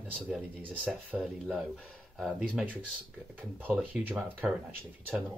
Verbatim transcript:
of the L E Ds are set fairly low. Uh, these matrix can pull a huge amount of current actually if you turn them